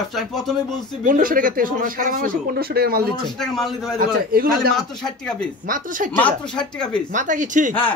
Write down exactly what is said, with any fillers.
আমি প্রথমে বলছি পনেরোশো টাকা থেকে সময় সারা মাসে পনেরোশো টাকার মাল দিচ্ছেন পনেরোশো টাকা মাল নিতে ভাই আচ্ছা এগুলো মাত্র ষাট টাকা পিস মাত্র ষাট টাকা মাত্র ষাট টাকা পিস মাথা কি ঠিক হ্যাঁ